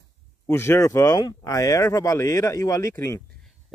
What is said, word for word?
o gervão, a erva baleira e o alecrim.